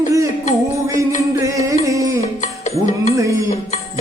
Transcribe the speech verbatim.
கூவி நின்றேனே உன்னை